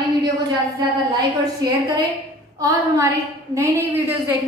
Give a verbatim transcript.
video को ज्यादा से ज्यादा लाइक और शेयर करें और हमारी नई नई वीडियोस देखने